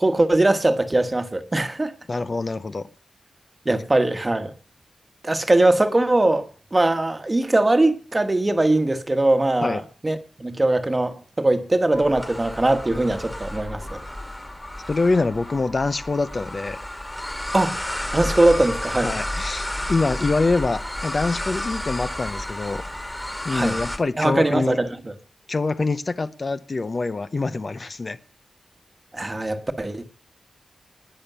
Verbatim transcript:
こ、こじらせちゃった気がします。なるほど、なるほど。やっぱり、はい。確かにまあそこも、まあ、いいか悪いかで言えばいいんですけど、はい。まあね、その驚愕のとこ行ってたらどうなってたのかなっていうふうにはちょっと思います。それを言うなら僕も男子校だったので、はい。あ、男子校だったんですか。はい。今言われれば、男子校でいい点もあったんですけど、はい。うん、やっぱり驚愕に、驚愕に行きたかったっていう思いは今でもありますね。ああ、やっぱり